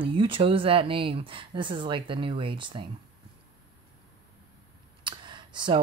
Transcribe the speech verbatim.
You chose that name. This is like the new age thing. So